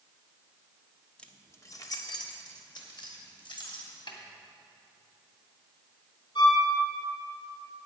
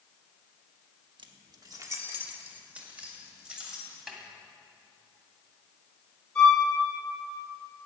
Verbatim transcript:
(no speech)